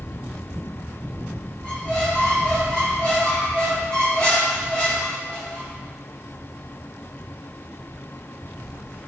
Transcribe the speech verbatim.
(no speech)